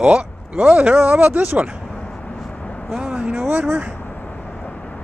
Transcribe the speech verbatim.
Oh, well, how about this one? Well, you know what, we're